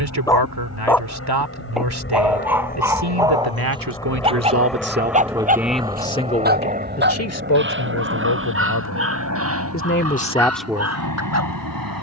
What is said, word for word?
Mister Barker neither stopped nor stayed. It seemed that the match was going to resolve itself into a game of single wicket. The chief spokesman was the local barber. His name was Sapsworth.